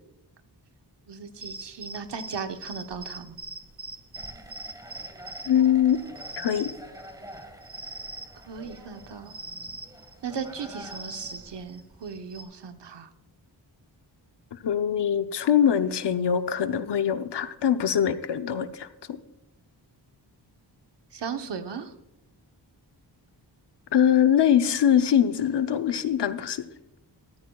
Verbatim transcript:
不是机器，那在家里看得到它吗？嗯，可以。可以看得到。那在具体什么时间会用上它？嗯，你出门前有可能会用它，但不是每个人都会这样做。香水吗？嗯，类似性质的东西，但不是。